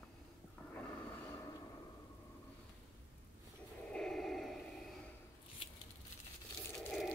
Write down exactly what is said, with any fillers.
(no speech)